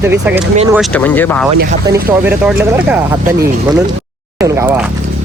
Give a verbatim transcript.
तरी सगळ्यात मेन गोष्ट म्हणजे भावाने हाताने स्ट्रॉबेरी तोडल्यात बरं का, हाताने, म्हणून गावा